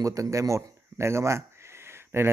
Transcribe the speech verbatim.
của từng cây một. Đây các bạn. Đây là